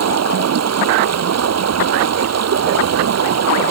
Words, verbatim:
(no speech)